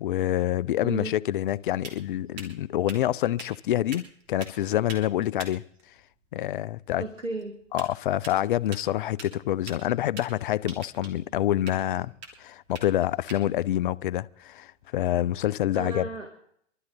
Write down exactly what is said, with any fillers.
وبيقابل مشاكل هناك. يعني ال- ال- الاغنيه اصلا انت شفتيها دي كانت في الزمن اللي انا بقول لك عليه، آه، بتاعت. اوكي. اه ف- فعجبني الصراحه حته ركوب الزمن. انا بحب احمد حاتم اصلا من اول ما ما طلع افلامه القديمه وكده، فالمسلسل ده عجبني. انا